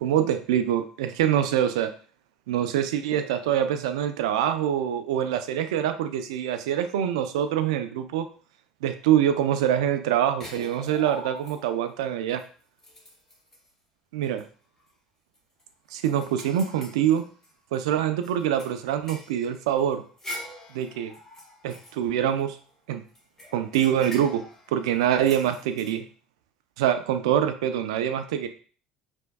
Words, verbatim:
¿Cómo te explico? Es que no sé, o sea, no sé si estás todavía pensando en el trabajo o, o en las series que verás, porque si así eres con nosotros en el grupo de estudio, ¿cómo serás en el trabajo? O sea, yo no sé la verdad cómo te aguantan allá. Mira, si nos pusimos contigo fue solamente porque la profesora nos pidió el favor de que estuviéramos en- contigo en el grupo, porque nadie más te quería. O sea, con todo respeto, nadie más te quería.